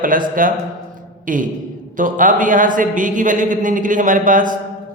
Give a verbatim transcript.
Plus का ए। तो अब यहाँ से b की वैल्यू कितनी निकली हमारे पास